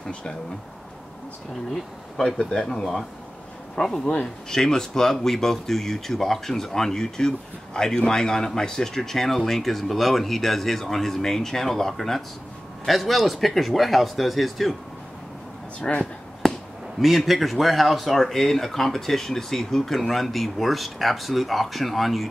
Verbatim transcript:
and style one. That's kind of neat. Probably put that in a lot. Probably. Shameless plug, we both do YouTube auctions on YouTube. I do mine on my sister channel, link is below, and he does his on his main channel, Locker Nuts. As well as Picker's Warehouse does his too. That's right. Me and Picker's Warehouse are in a competition to see who can run the worst absolute auction on YouTube.